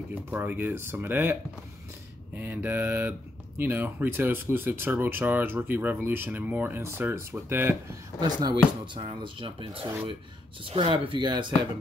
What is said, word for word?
You can probably get some of that. And, uh, you know, retail exclusive turbocharged Rookie Revolution and more inserts with that. Let's not waste no time. Let's jump into it. Subscribe if you guys haven't.